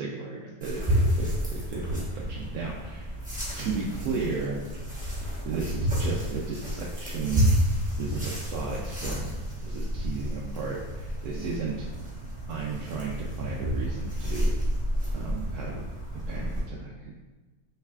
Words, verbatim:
statement that it was a favorable inspection. Now, to be clear, this is just a dissection, this is a side stone, this is teasing apart. This isn't, I'm trying to find a reason to um, have a companion to